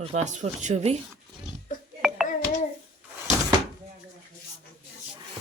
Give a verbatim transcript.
ওর passport ছবি।